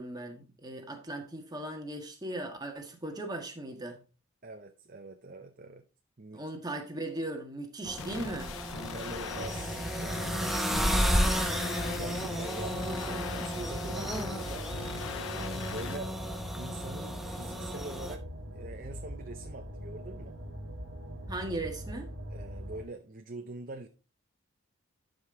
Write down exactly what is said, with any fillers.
ben. E, Atlantik falan geçti ya. Aysu Kocabaş mıydı? Evet, evet, evet, evet. Onu Müthiş. takip ediyorum. Müthiş değil mi? Evet, evet. Gerçekten çok müthiş bir oyuncu ya. Böyle insanın fiziksel olarak e, en son bir resim attı, gördün mü? Hangi resmi? E, böyle vücudunda